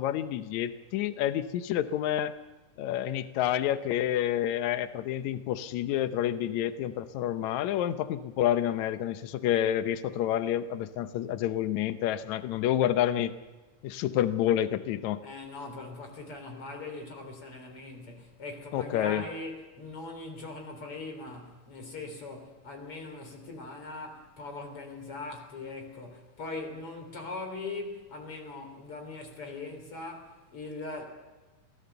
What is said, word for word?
vari biglietti, è difficile come eh, in Italia che è, è praticamente impossibile trovare i biglietti a un prezzo normale, o è un po' più popolare in America, nel senso che riesco a trovarli abbastanza agevolmente? Adesso non, è che- non devo guardarmi il Super Bowl, hai capito? Eh no, per partita normale li trovi serenamente. Ecco, Ok, magari non il giorno prima, nel senso almeno una settimana prova a organizzarti, ecco. Poi non trovi, almeno dalla mia esperienza, il